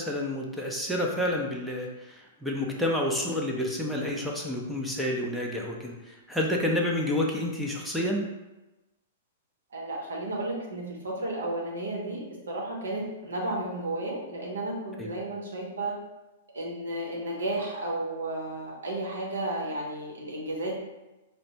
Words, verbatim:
مثلًا متأثّرة فعلًا بال بالمجتمع والصورة اللي بيرسمها لأي شخص إنه يكون مثالي وناجح وكده، هل ده كان نابع من جواكِ أنتِ شخصيًا؟ آآ لأ، خلّيني أقول لك إن في الفترة الأولانية دي الصراحة كانت نابعة من جوايا، لإن أنا كنت أيوه. دايمًا شايفة إن النجاح أو أي حاجة يعني الإنجازات